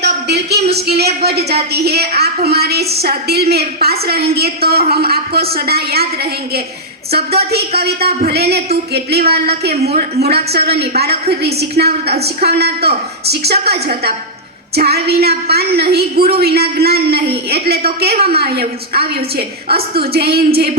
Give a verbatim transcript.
तो दिल की मुश्किलें बढ़ जाती है। आप हमारे दिल में पास रहेंगे तो हम आपको सदा याद रहेंगे। શબ્દોથી કવિતા ભલે ને તું કેટલી વાર લખે, મૂળાક્ષરોની બાળકરી શીખવનાર તો શિક્ષક જ હતા। ઝાડ વિના પાન નહીં, ગુરુ વિના જ્ઞાન નહીં, એટલે તો કહેવામાં આવ્યું આવ્યું છે અસ્તુ જૈન જય